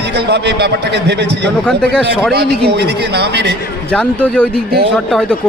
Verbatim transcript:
ভাবে ব্যাপারটাকে ভেবেছি ওখান থেকে সরেইনি, কিন্তু ওইদিকে না মেরে জানতো যে ওই দিক দিয়ে শটটা হয়তো